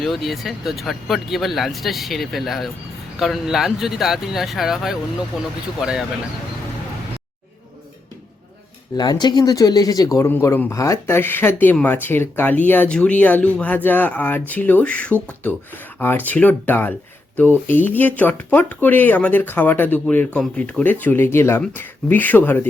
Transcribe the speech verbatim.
দিয়েছে, তো ঝটপট গিয়ে এবার লাঞ্চটা সেরে ফেলা হয়, কারণ লাঞ্চ যদি তাড়াতাড়ি না সারা হয় অন্য কোনো কিছু করা যাবে না। লাঞ্চে কিন্তু চলে এসেছে গরম গরম ভাত, তার সাথে মাছের কালিয়া ঝুরি আলু ভাজা, আর ছিল শুক্তো, আর ছিল ডাল। তো এই দিয়ে চটপট করে আমাদের খাওয়াটা দুপুরের কমপ্লিট করে চলে গেলাম বিশ্বভারতী।